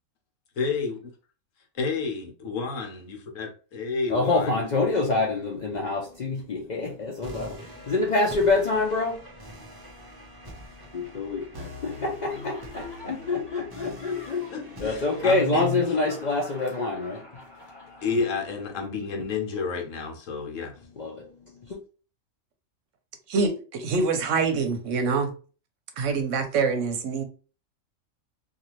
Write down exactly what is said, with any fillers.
Hey, hey, Juan, you forgot. Hey, Oh, Juan. Antonio's hiding in the, in the house too. Yes. Hold on. Isn't it past your bedtime, bro? That's okay, as long as there's a nice glass of red wine, right? Yeah, and I'm being a ninja right now, so yeah. Love it. He he was hiding, you know, hiding back there in his knee.